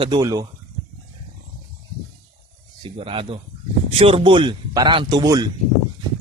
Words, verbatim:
sa dulo. Sigurado. Sure bull, parang tubol.